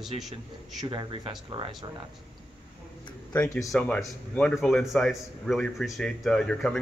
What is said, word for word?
decision, should I revascularize or not? Thank you so much. Wonderful insights. Really appreciate uh, your coming.